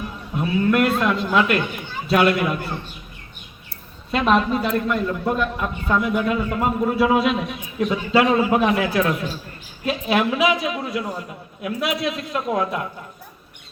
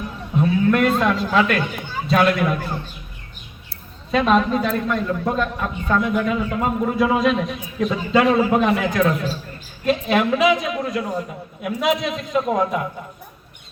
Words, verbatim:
હંમેશાની માટે જાળવી રાખશો. સાહેબ આજની તારીખમાં લગભગ સામે બેઠેલા તમામ ગુરુજનો છે ને એ બધાનો લગભગ આ નેચર હશે કે એમના જે ગુરુજનો હતા, એમના જે શિક્ષકો હતા,